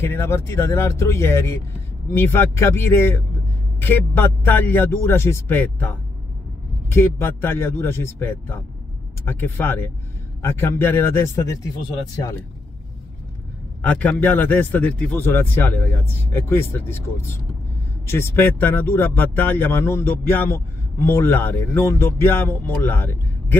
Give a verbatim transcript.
che nella partita dell'altro ieri mi fa capire che battaglia dura ci spetta, che battaglia dura ci spetta. A che fare? A cambiare la testa del tifoso laziale, a cambiare la testa del tifoso laziale, ragazzi, è questo il discorso. Ci spetta una dura battaglia, ma non dobbiamo mollare, non dobbiamo mollare.